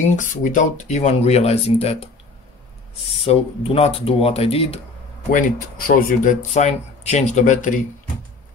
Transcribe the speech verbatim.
things without even realizing that. So do not do what I did. When it shows you that sign, change the battery